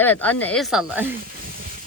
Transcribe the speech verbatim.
Evet anne el salla.